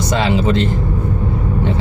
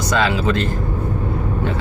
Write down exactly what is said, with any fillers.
สร้างกันพอดี